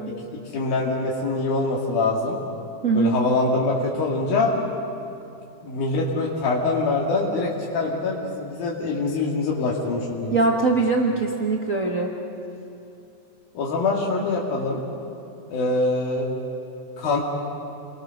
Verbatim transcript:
İklimlendirmesinin iyi olması lazım. Böyle havalandırma kötü olunca millet böyle terden merden direkt çıkar gider, biz, bize de elimizi yüzümüze bulaştırmış oluyoruz. Ya tabii canım, kesinlikle öyle. O zaman şöyle yapalım. Ee, kan